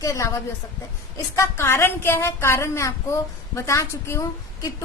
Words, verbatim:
के अलावा भी हो सकता है। इसका कारण क्या है, कारण मैं आपको बता चुकी हूँ कि